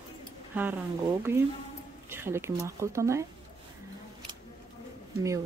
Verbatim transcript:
ها الرانغوغي شي خليكي معقول طناي مية